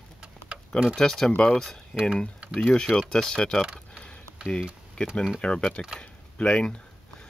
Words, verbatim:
Gonna test them both in the usual test setup, the Kitman aerobatic plane.